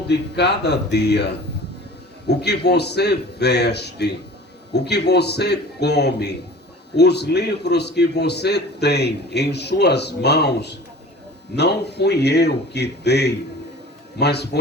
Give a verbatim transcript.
de cada dia, o que você veste, o que você come, os livros que você tem em suas mãos, não fui eu que dei, mas foi